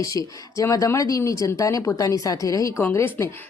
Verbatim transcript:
છે, જેમાં દમણ દીવની જનતાને પોતાની સાથે રહી કોંગ્રેસને